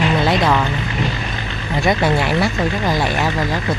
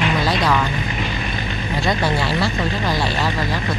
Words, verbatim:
mình lấy đò này. Rất là nhạy mắt luôn, rất là lẹ và rất là